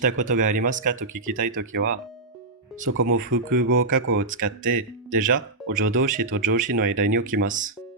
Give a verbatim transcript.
たことがありますかと聞きたいときは、そこも複合過去を使って、déjà、助動詞と助詞の間に置きます。